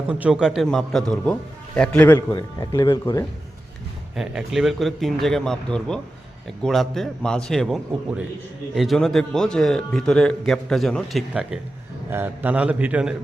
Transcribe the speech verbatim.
এখন চৌকাঠের মাপটা ধরবো এক লেভেল করে এক লেভেল করে হ্যাঁ এক লেভেল করে তিন জায়গায় মাপ ধরবো, গোড়াতে, মাঝে এবং উপরে। এই জন্য দেখবো যে ভিতরে গ্যাপটা যেন ঠিক থাকে, তা নাহলে ভিতরে